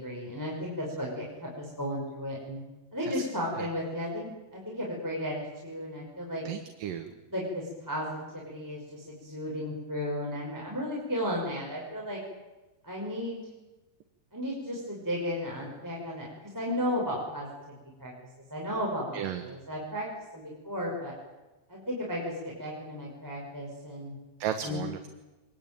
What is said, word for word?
agree, and I think that's what get kept us going through it, and I think just talking Absolutely. with you, I think I think you have a great attitude, and I feel like Thank you. like this positivity is just exuding through, and I'm I'm really feeling that. I feel like I need I need just to dig in on back on that because I know about positivity practices. I know about Yeah, mindfulness. I've practiced them before, but I think if I just get back into my practice and that's and wonderful.